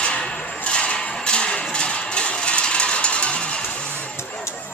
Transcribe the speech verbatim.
(no speech)